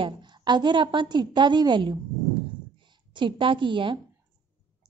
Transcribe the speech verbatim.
अगर आप थीटा की वैल्यू थीटा की है